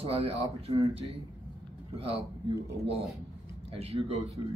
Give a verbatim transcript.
the opportunity to help you along as you go through